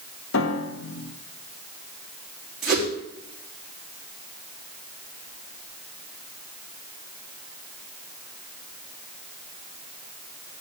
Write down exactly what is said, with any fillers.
(no speech)